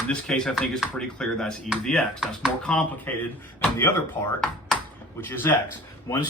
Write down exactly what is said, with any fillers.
In this case, I think it's pretty clear that's e to the x. That's more complicated than the other part, which is x. One